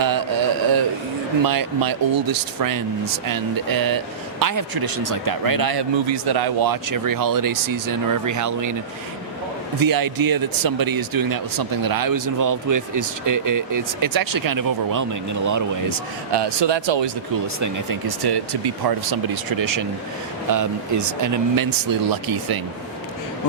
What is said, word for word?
Uh, uh, my my oldest friends, and uh, I have traditions like that, right? Mm-hmm. I have movies that I watch every holiday season or every Halloween. And the idea that somebody is doing that with something that I was involved with is it, it, it's it's actually kind of overwhelming in a lot of ways. Uh, so that's always the coolest thing, I think, is to to be part of somebody's tradition um, is an immensely lucky thing.